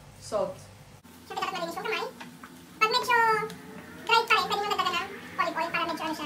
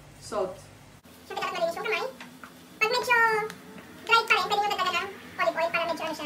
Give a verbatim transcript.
Salt. Siyempre, dapat malinis yung kamay. Pag medyo dry pa rin, pwede nyo dagdagan ng olive oil para medyo ano siya.